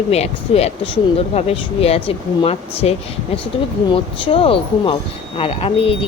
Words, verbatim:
ম্যাক্সু এত সুন্দরভাবে শুয়ে আছে, ঘুমাচ্ছে। ম্যাক্সু তুমি ঘুমোচ্ছ? ঘুমাও। আর আমি